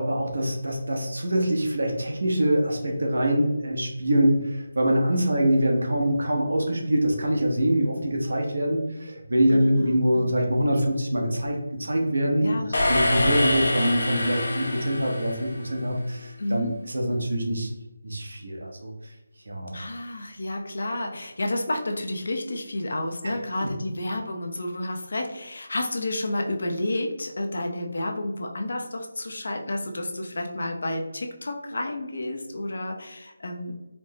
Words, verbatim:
aber auch, dass dass dass zusätzlich vielleicht technische Aspekte rein äh, spielen, weil meine Anzeigen, die werden kaum kaum ausgespielt. Das kann ich ja sehen, wie oft die gezeigt werden. Wenn die dann irgendwie nur, sage ich mal, hundertfünfzig Mal gezeigt gezeigt werden Ja. und eine Conversion Rate von von vielleicht sieben Prozent habe oder fünf Prozent habe, Mhm. dann ist das natürlich nicht nicht viel. Also, ja. Ach, ja klar. Ja, das macht natürlich richtig viel aus, ne? Grade die Werbung und so, du hast recht. Hast du dir schon mal überlegt, äh, deine Werbung woanders doch zu schalten? Also, dass du vielleicht mal bei TikTok reingehst oder, ähm